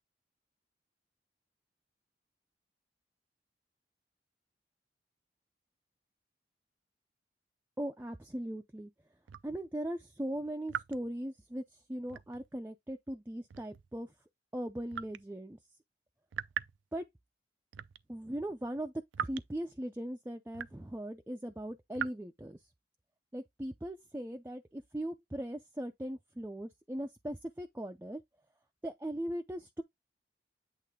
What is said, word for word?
Oh, absolutely. I mean, there are so many stories which, you know, are connected to these type of urban legends. But, you know, one of the creepiest legends that I've heard is about elevators. Like, people say that if you press certain floors in a specific order, the elevator stops